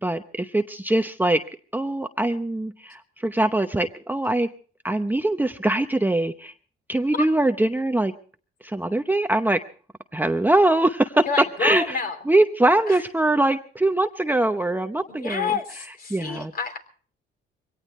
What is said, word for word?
But if it's just like, "Oh, I'm" for example, it's like, "Oh, I I'm meeting this guy today. Can we do our dinner, like, some other day?" I'm like, "Hello? You're like, "Girl, no." We planned this for, like, two months ago or a month ago." Yes. See, Yeah. I